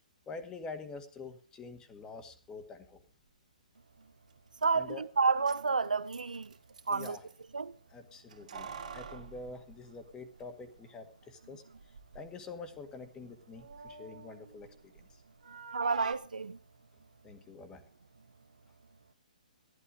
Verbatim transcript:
quietly guiding us through change, loss, growth, and hope. So I And uh, believe that was a lovely yeah, conversation. absolutely. I think the this is a great topic we have discussed. Thank you so much for connecting with me and sharing wonderful experience. Have a nice day. Thank you. Bye bye.